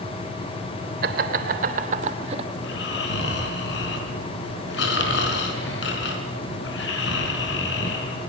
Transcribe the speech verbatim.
(no speech)